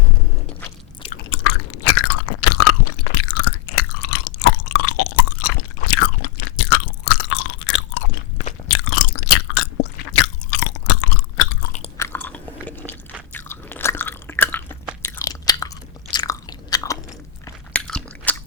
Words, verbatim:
(no speech)